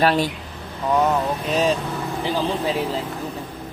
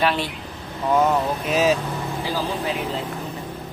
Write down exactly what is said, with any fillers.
ทางนี้อ๋อโอเคนี่ก็มุดไปเรื่อยๆ